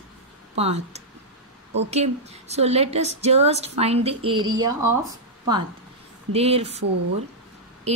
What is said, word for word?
path. Okay, so let us just find the area of path. Therefore